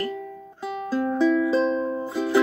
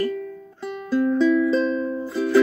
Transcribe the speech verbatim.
(no speech)